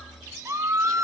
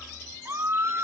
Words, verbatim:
(no speech)